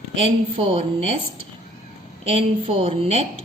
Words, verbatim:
N for nest, N for net,